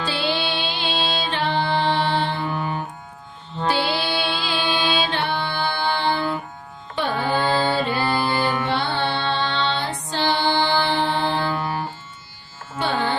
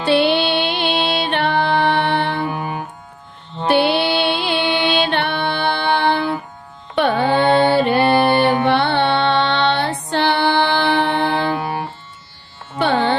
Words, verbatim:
तेरा तेरा परवासा